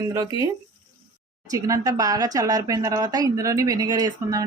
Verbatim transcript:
ఇందులోకి చికెన్ అంతా బాగా చల్లారిపోయిన తర్వాత ఇందులోని వెనిగర్ వేసుకుందాం.